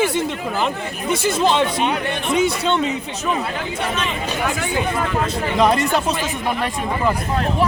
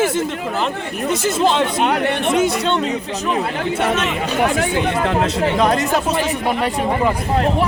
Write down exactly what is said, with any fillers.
is in the Quran. This is what I've seen. Please tell me if it's wrong. No, I didn't say apostasy is not mentioned in the Quran.